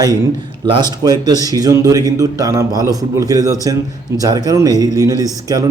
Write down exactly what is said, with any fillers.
আইন লাস্ট কয়েকটা সিজন ধরে কিন্তু টানা ভালো ফুটবল খেলে যাচ্ছেন, যার কারণে লিওনেল স্ক্যালোনি